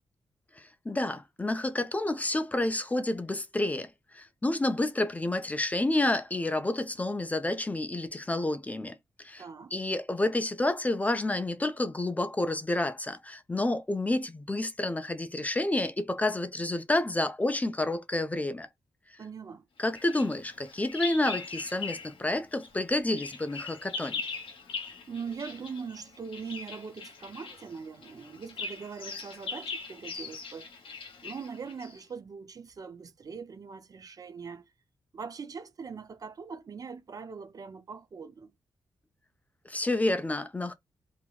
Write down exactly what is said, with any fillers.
Да, на хакатонах все происходит быстрее. Нужно быстро принимать решения и работать с новыми задачами или технологиями. Так. И в этой ситуации важно не только глубоко разбираться, но уметь быстро находить решения и показывать результат за очень короткое время. Поняла. Как ты думаешь, какие твои навыки из совместных проектов пригодились бы на хакатоне? Ну, я думаю, что умение работать в команде, наверное, быстро договариваться о задачах пригодилось бы. Но, наверное, пришлось бы учиться быстрее принимать решения. Вообще, часто ли на хакатонах меняют правила прямо по ходу? Все верно.